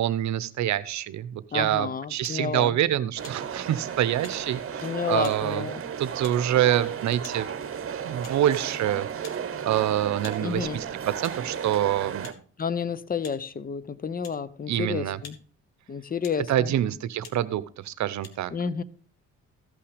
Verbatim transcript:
он не настоящий. Вот я Ага, почти всегда поняла. уверен, что настоящий. Поняла, А, поняла. тут уже, знаете, больше, а, наверно, Мгм. восьмидесяти процентов, что Он не настоящий будет. Ну, поняла, п именно. интересно Это интересно. один из таких продуктов, скажем так. Мгм.